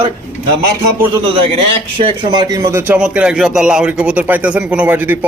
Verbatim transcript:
মাথা পর্যন্ত দেখেন একশো একশো মার্কির মধ্যে চমৎকার একশো আপনার লাহোরি কবুতর পাইতেছেন। কোনোবার যদি